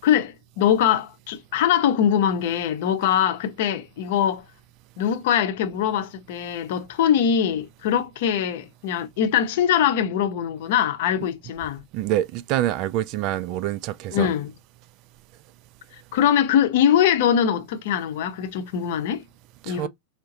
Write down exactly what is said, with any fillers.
근데 너가 주- 하나 더 궁금한 게 너가 그때 이거 누구 거야 이렇게 물어봤을 때 너 톤이 그렇게 그냥 일단 친절하게 물어보는구나. 알고 있지만. 음, 네, 일단은 알고 있지만 모르는 척해서 응. 그러면 그 이후에 너는 어떻게 하는 거야? 그게 좀 궁금하네. 처, 이후.